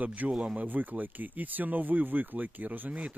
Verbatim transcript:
бджолами виклики, і цінові виклики, розумієте?